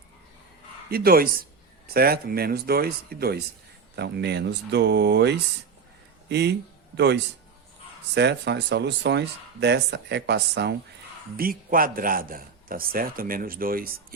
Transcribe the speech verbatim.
e dois, certo? Menos dois e dois. Então, menos dois e dois, certo? São as soluções dessa equação biquadrada, tá certo? Menos dois